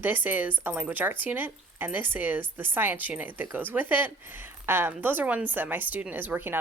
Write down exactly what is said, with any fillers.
This is a language arts unit, and this is the science unit that goes with it. Um, those are ones that my student is working out